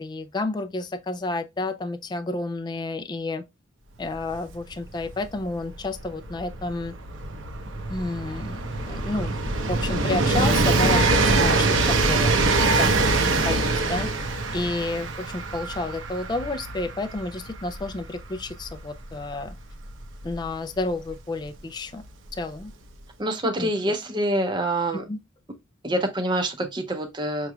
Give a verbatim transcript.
и гамбургер заказать, да, там эти огромные, и, э, в общем-то, и поэтому он часто вот на этом, м, ну, в общем, приобщался, да, то есть знал, что такое там поесть, да, и, в общем, получал от этого удовольствие, и поэтому действительно сложно переключиться вот э, на здоровую более пищу в целом. Ну, смотри, Вот. если, ам, Мгм. я так понимаю, что какие-то вот, э,